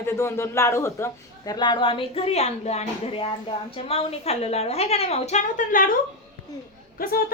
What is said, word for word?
ते दोन दोन लाडू होतं, तर लाडू आम्ही घरी आणलं आणि घरी आणलं आमच्या माऊनी खाल्लं लाडू. आहे का नाही माऊ? छान होतं ना लाडू? कसं होतं?